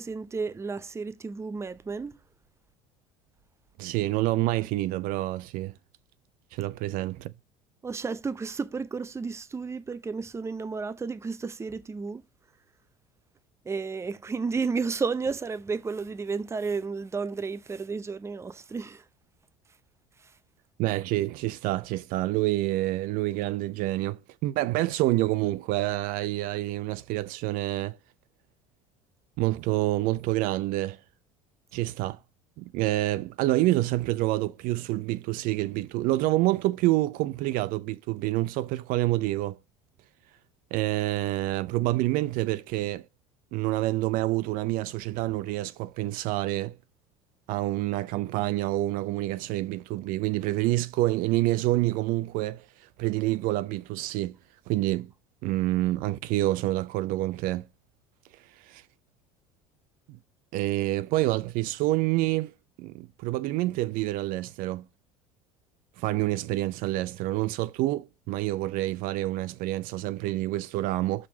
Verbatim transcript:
presente la serie T V Mad Men? Sì, non l'ho mai finita, però sì, ce l'ho presente. Ho scelto questo percorso di studi perché mi sono innamorata di questa serie T V e quindi il mio sogno sarebbe quello di diventare il Don Draper dei giorni nostri. Beh, ci, ci sta, ci sta, lui, è- lui grande genio. Beh, bel sogno comunque, eh, hai, hai un'aspirazione molto, molto grande, ci sta. Eh, allora, io mi sono sempre trovato più sul B due C che il B due B. Lo trovo molto più complicato il B due B, non so per quale motivo. Eh, probabilmente perché non avendo mai avuto una mia società non riesco a pensare a una campagna o una comunicazione B due B, quindi preferisco, e nei miei sogni comunque prediligo la B due C, quindi mm, anch'io sono d'accordo con te. E poi ho altri sogni, mm, probabilmente vivere all'estero, farmi un'esperienza all'estero, non so tu, ma io vorrei fare un'esperienza sempre di questo ramo.